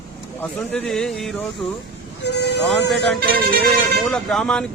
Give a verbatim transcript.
అసంటిది ఈ రోజు రావణపేట అంటే ఏ మూల గ్రామానికి